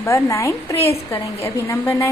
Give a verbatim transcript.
Number nine trace करेंगे। अभी number nine